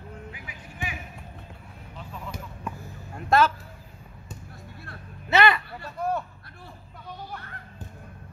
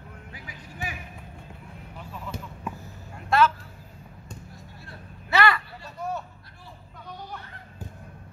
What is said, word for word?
Mantap.